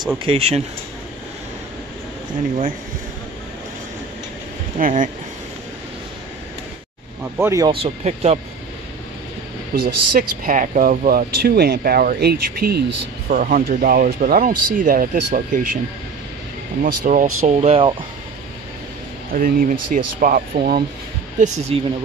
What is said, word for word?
location. Anyway, all right. My buddy also picked up was a six pack of uh, two amp hour H Ps for a hundred dollars, but I don't see that at this location unless they're all sold out. I didn't even see a spot for them. This is even a